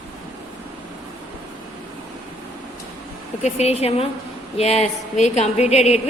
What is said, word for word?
Okay, finish, Amma. Yes, we completed it.